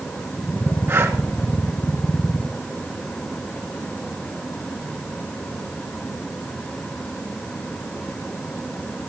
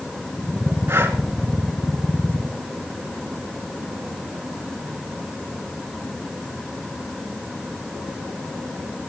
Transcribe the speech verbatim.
(no speech)